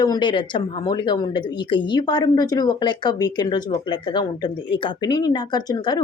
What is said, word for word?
ఉండే రచ్చ మామూలుగా ఉండదు. ఇక ఈ వారం రోజులు ఒక లెక్క, వీకెండ్ రోజు ఒక లెక్కగా ఉంటుంది. ఇక అక్కినేని నాగార్జున గారు